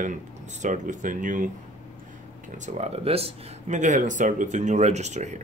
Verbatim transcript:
and start with a new, cancel out of this. Let me go ahead and start with a new register here.